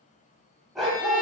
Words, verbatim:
(no speech)